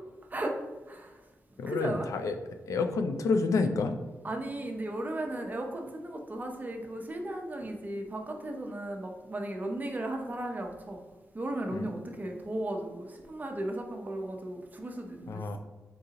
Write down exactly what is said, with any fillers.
여름엔 다 에, 에어컨 틀어준다니까. 아니 근데 여름에는 에어컨 트는 것도 사실 그거 실내 한정이지 바깥에서는 막 만약에 런닝을 하는 사람이라고 쳐. 여름에 런닝 음. 어떻게 해? 더워가지고 십 분만 해도 열사병 걸려가지고 죽을 수도 있는데. 아.